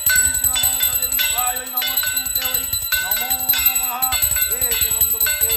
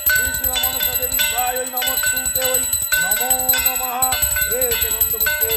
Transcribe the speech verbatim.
শ্রীমা মনসা দেবী ভাই ওই নমস্তুতে ওই নমো নমঃ এতে গন্ধপুষ্পে